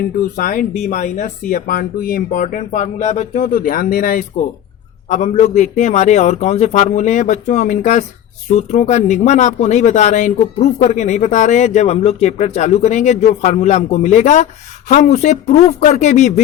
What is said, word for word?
Into sine D minus सी upon two, ये important formula है बच्चों, तो ध्यान देना है इसको। अब हम लोग देखते हैं हमारे और कौन से फार्मूले हैं बच्चों। हम इनका सूत्रों का निगमन आपको नहीं बता रहे हैं, इनको प्रूफ करके नहीं बता रहे हैं। जब हम लोग चैप्टर चालू करेंगे जो फार्मूला हमको मिलेगा हम उसे प्रूफ करके भी